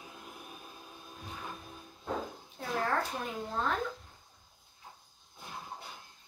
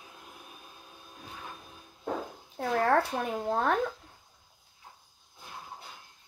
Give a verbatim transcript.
There we are, twenty-one.